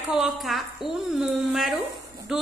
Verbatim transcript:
Colocar o número do